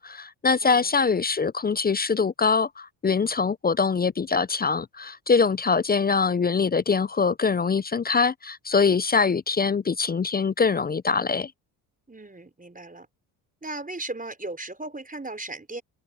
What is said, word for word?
那在下雨时，空气湿度高，云层活动也比较强，这种条件让云里的电荷更容易分开，所以下雨天比晴天更容易打雷。嗯，明白了。那为什么有时候会看到闪电？